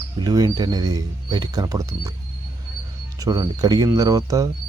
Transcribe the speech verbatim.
విలువ ఏంటి అనేది బయటికి కనపడుతుంది. చూడండి, కడిగిన తర్వాత